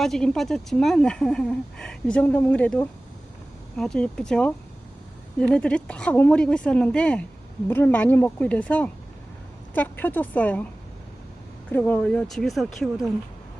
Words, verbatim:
빠지긴 빠졌지만 이 정도면 그래도 아주 예쁘죠. 얘네들이 딱 오므리고 있었는데 물을 많이 먹고 이래서 쫙 펴줬어요. 그리고 이 집에서 키우던